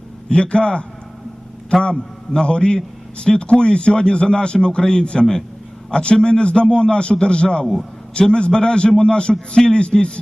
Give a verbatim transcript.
яка там на горі слідкує сьогодні за нашими українцями. А чи ми не здамо нашу державу? Чи ми збережемо нашу цілісність